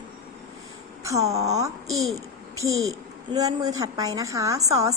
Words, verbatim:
ผออิผิเลื่อนมือถัดไปนะคะสอ